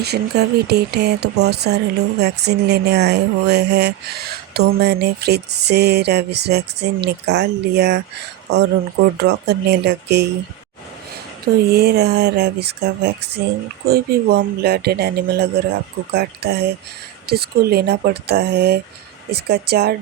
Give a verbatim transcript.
Vaccination का भी date है तो बहुत सारे लोग वैक्सीन लेने आए हुए हैं। तो मैंने फ्रिज से रेबीज़ वैक्सीन निकाल लिया और उनको ड्रॉ करने लग गई। तो ये रहा रेबीज़ का वैक्सीन। कोई भी वार्म ब्लडेड एनिमल अगर आपको काटता है तो इसको लेना पड़ता है। इसका चार